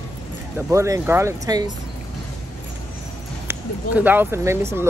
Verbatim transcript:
The butter and garlic taste. Because I was finna make me some little